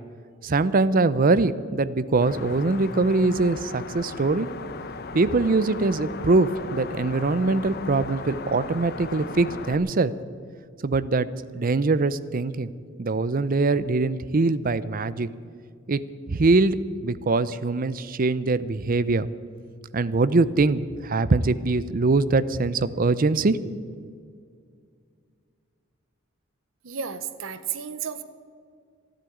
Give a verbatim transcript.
Sometimes I worry that because ozone recovery is a success story, people use it as a proof that environmental problems will automatically fix themselves. So, but that's dangerous thinking. The ozone layer didn't heal by magic, it healed because humans changed their behavior. And what do you think happens if we lose that sense of urgency? Yes, that sense of